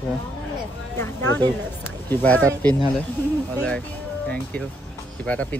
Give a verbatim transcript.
Yeah. Yeah, down and left side. Kita tapin halo. Alright, thank you. Kita tapin.